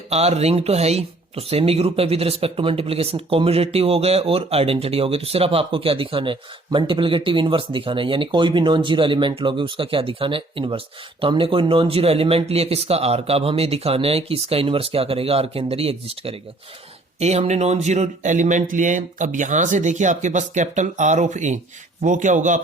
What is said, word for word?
R ring तो है ही, तो सेमी ग्रुप है with respect to multiplication, commutative हो गए और आइडेंटिटी हो गई। तो सिर्फ आपको क्या दिखाना है, मल्टीप्लिकेटिव इनवर्स दिखाना है, यानी कोई भी नॉन जीरो एलिमेंट लोगे उसका क्या दिखाना है, इनवर्स। तो हमने कोई नॉन जीरो एलिमेंट लिया किसका, आर का, अब हमें दिखाना है कि इसका इनवर्स क्या करेगा, आर के अंदर ही एग्जिस्ट करेगा। ए हमने नॉन जीरो एलिमेंट लिए हैं, अब यहां से देखिए आपके पास कैपिटल आर ऑफ ए वो क्या होगा,